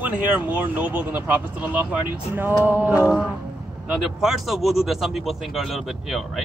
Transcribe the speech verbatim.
anyone here more noble than the Prophet sallallahu alaihi wasallam? No. No. Now, there are parts of wudu that some people think are a little bit ill, right?